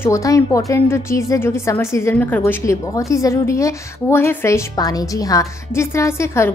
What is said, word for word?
चौथा इंपॉर्टेंट जो चीज़ है जो कि समर सीजन में खरगोश के लिए बहुत ही ज़रूरी है वो है फ्रेश पानी। जी हाँ, जिस तरह से खरगोश